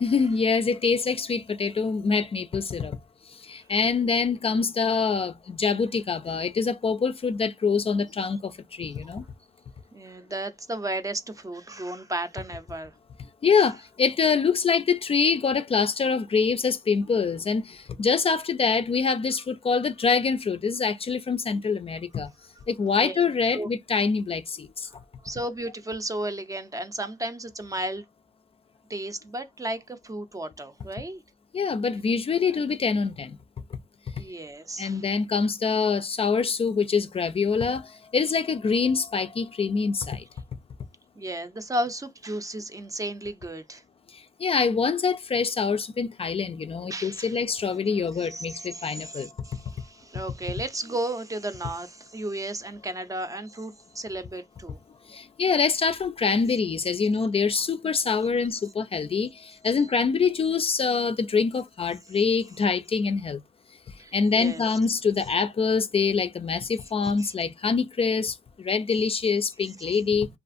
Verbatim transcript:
Yes, it tastes like sweet potato met maple syrup. And then comes the jabuti kaba. It is a purple fruit that grows on the trunk of a tree, you know. Yeah, that's the weirdest fruit grown pattern ever. Yeah, it uh, looks like the tree got a cluster of grapes as pimples. And just after that, we have this fruit called the dragon fruit. This is actually from Central America, like Yeah, white or red so, with tiny black seeds. so beautiful, so elegant, and sometimes it's a mild taste, but like a fruit water, right? Yeah, but visually it will be ten on ten. Yes. And then comes the sour soup, which is graviola. It is like a green, spiky, creamy inside. Yeah, the sour soup juice is insanely good. Yeah, I once had fresh sour soup in Thailand, you know. It tasted like strawberry yogurt mixed with pineapple. Okay, let's go to the north, U S and Canada, and fruit celebrate too. Yeah, let's start from cranberries. As you know, they're super sour and super healthy. As in cranberry juice, uh, the drink of heartbreak, dieting, and health. And then Yes. comes to the apples. They like the massive forms like Honeycrisp, Red Delicious, Pink Lady.